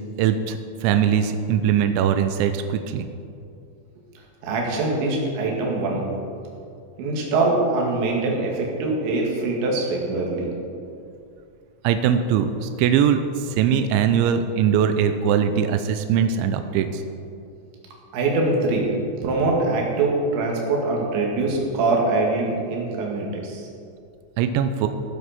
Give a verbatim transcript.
helps families implement our insights quickly. Action list item one. Install and maintain effective air filters regularly. Item two. Schedule semi annual indoor air quality assessments and updates. Item three. Promote active transport and reduce car idling in communities. Item four.